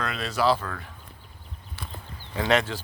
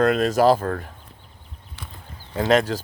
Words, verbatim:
is offered, and that just